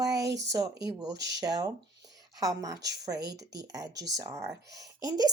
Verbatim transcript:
way, so it will show how much frayed the edges are. In this